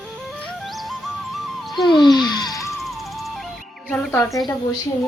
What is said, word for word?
চলো তরকারিটা বসিয়ে নিই।